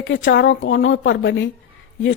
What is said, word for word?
के चारों कोनों पर बनी ये